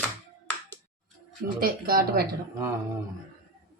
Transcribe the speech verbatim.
ఇంతే ఘాటు పెట్టడం.